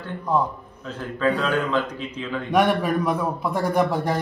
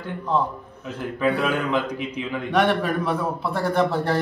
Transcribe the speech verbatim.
हां अच्छा जी पिंड वाले ने मदद की उन्होंने ना पिंड मतलब पता कितना पहुंचाया